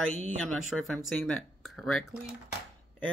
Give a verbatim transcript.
I'm not sure if I'm saying that correctly.